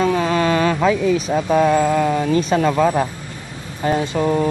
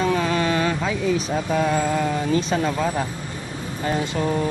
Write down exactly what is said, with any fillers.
Ang uh, Hi-Ace at uh, Nissan Navara. Ayan, so